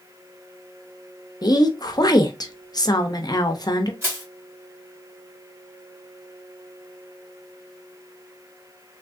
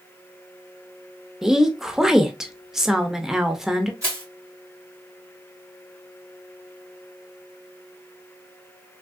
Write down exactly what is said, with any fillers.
"Be quiet," Solomon Owl thundered.